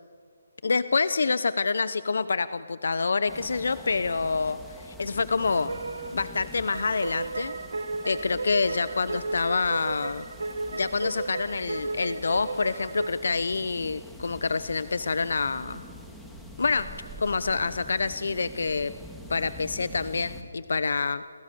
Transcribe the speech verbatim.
Después sí lo sacaron así como para computadores, qué sé yo, pero eso fue como bastante más adelante. Eh, creo que ya cuando estaba, ya cuando sacaron el, el dos, por ejemplo, creo que ahí como que recién empezaron a, bueno, como a, a sacar así de que para P C también y para